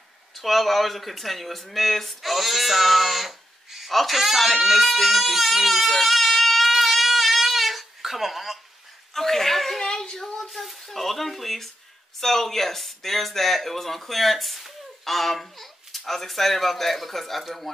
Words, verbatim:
twelve hours of continuous mist, ultrasound, ultrasonic misting diffuser. Come on, Mama. Okay. Hold on, please. So, yes, there's that. It was on clearance. Um, I was excited about that because I've been wanting